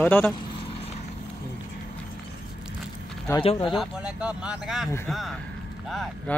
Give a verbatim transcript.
thôi thôi thôi rồi chú rồi chú rồi